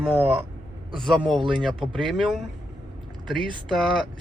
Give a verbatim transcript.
Замовлення по преміум триста